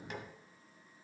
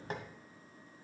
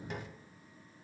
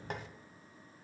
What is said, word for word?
(no speech)